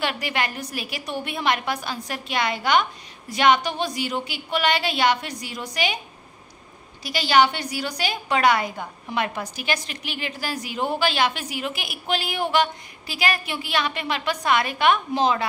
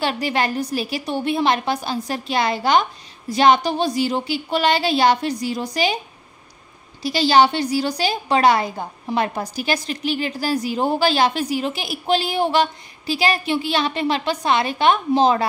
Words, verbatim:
कर दे वैल्यूज़ लेके, तो भी हमारे पास आंसर क्या आएगा, या तो वो ज़ीरो के इक्वल आएगा या फिर ज़ीरो से, ठीक है, या फिर ज़ीरो से बड़ा आएगा हमारे पास, ठीक है। स्ट्रिक्टली ग्रेटर दैन ज़ीरो होगा या फिर ज़ीरो के इक्वल ही होगा, ठीक है, क्योंकि यहाँ पे हमारे पास सारे का मॉड